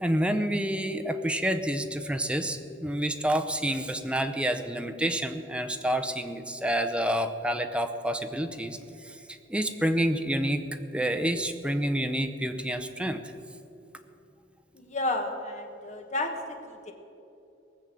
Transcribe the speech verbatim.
And when we appreciate these differences, we stop seeing personality as a limitation and start seeing it as a palette of possibilities, each bringing unique, uh, each bringing unique beauty and strength. Yeah, and uh, that's the key